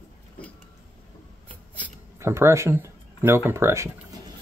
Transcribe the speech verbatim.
Compression, no compression.